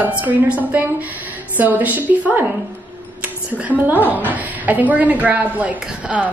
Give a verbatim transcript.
touchscreen or something. So this should be fun. So come along. I think we're gonna grab like um,